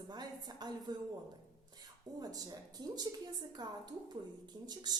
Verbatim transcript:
називаються альвеоли. Отже, кінчик язика, тупий кінчик